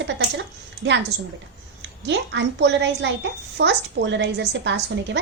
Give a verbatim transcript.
पता चला, ध्यान से सुनो बेटा, ये अनपोलराइज लाइट है, फर्स्ट पोलराइजर से पास होने के बाद